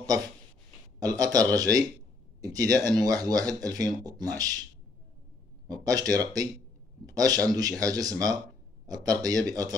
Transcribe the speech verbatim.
وقف الأثر الرجعي ابتداء من واحد واحد ألفين واثناش، مبقاش تيرقي، مبقاش عنده شي حاجة اسمها الترقية بأثر